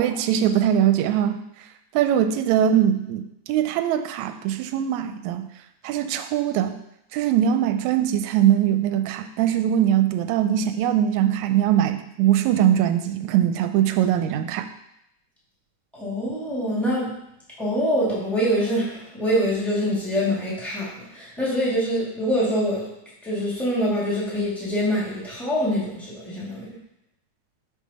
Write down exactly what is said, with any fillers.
我也其实也不太了解哈，但是我记得，嗯，因为他那个卡不是说买的，他是抽的，就是你要买专辑才能有那个卡，但是如果你要得到你想要的那张卡，你要买无数张专辑，可能你才会抽到那张卡。哦，那哦，懂了。我以为是，我以为是就是你直接买卡呢。那所以就是如果说我就是送的话，就是可以直接买一套那种是吧？就相当于。